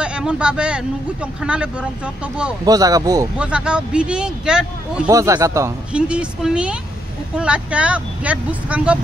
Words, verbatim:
এমন ভাবে নুগু তংখানালে বরং যতবো বো জায়গা বো বো জায়গা বিল্ডিং গেট বো জায়গা তো হিন্দি স্কুল নি উকুল আচ্ছা গেট বুসকাঙ্গ